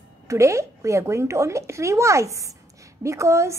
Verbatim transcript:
Today we are going to only revise because